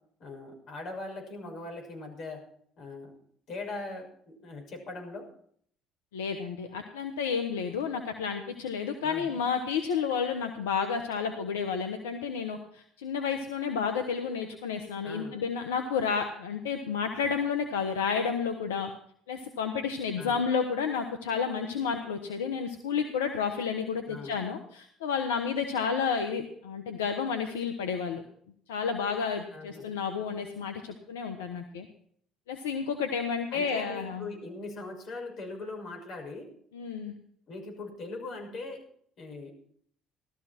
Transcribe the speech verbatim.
ఆహ్, ఆడవాళ్ళకి, మగవాళ్ళకి మధ్య ఆహ్, తేడా ఆహ్, చెప్పడంలో లేదండి. అట్లంతా ఏం లేదు. నాకట్లా అనిపించలేదు. కానీ ఆ! మా టీచర్లు వాళ్ళు నాకు బాగా చాలా పొగిడేవాళ్ళు. ఎందుకంటే నేను చిన్న వయసులోనే బాగా తెలుగు నేర్చుకునేసినాను. ఆ! ఇంత భిన్న నాకు రా అంటే మాట్లాడడంలోనే కాదు, రాయడంలో కూడా ప్లస్ కాంపిటీషన్ ఆ! ఎగ్జామ్‌లో కూడా నాకు చాలా మంచి మార్కులొచ్చేది. నేను స్కూలుకి కూడా ట్రాఫీలన్నీ కూడా ఆ! తెచ్చాను. సో, వాళ్ళు నా మీద చాలా ఇది అంటే గర్వం అని ఫీల్ పడేవాళ్ళు. చాలా బాగా ఆ! చేస్తున్నావు అనేసి మాట చెప్తూనే ఉంటారు నాకి. ప్లస్ ఇంకొకటేమంటే అయితే మీకు ఆహ్ ఇన్ని సంవత్సరాలు తెలుగులో మాట్లాడి హ్మ్. మీకిప్పుడు తెలుగు అంటే ఏ